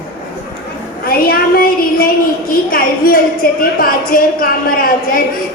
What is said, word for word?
அறியாமை நிலை நீக்கி கல்வி வெளிச்சத்தை பாய்ச்சியவர் காமராஜர்.